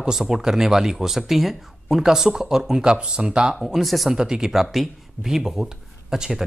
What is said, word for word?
को सपोर्ट करने वाली हो सकती हैं। उनका सुख और उनका संता उनसे संतति की प्राप्ति भी बहुत अच्छे तरीके